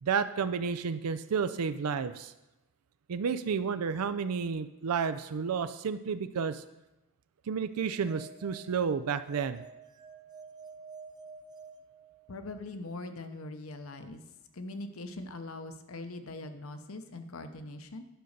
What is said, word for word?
That combination can still save lives. It makes me wonder how many lives were lost simply because communication was too slow back then. Probably more than we realize. Communication allows early diagnosis and coordination.